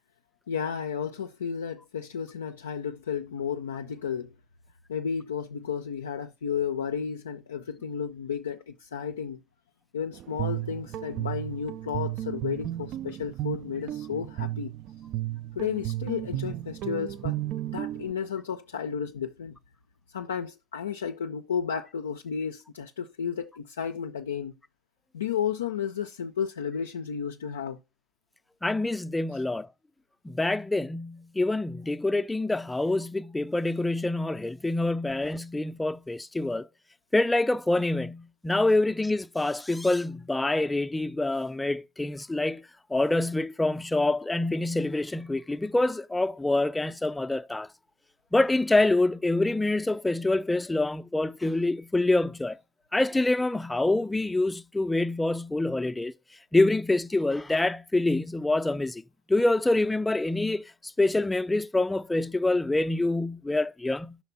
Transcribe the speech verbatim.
Yeah, I also feel that festivals in our childhood felt more magical. Maybe it was because we had a fewer worries and everything looked big and exciting. Even small things like buying new clothes or waiting for special food made us so happy. Today we still enjoy festivals, but that innocence of childhood is different. Sometimes I wish I could go back to those days just to feel that excitement again. Do you also miss the simple celebrations we used to have? I miss them a lot. Back then, even decorating the house with paper decoration or helping our parents clean for festival felt like a fun event. Now everything is fast. People buy ready uh, made things like order sweet from shops and finish celebration quickly because of work and some other tasks. But in childhood, every minute of festival felt long for fully, fully of joy. I still remember how we used to wait for school holidays during festival. That feelings was amazing. Do you also remember any special memories from a festival when you were young?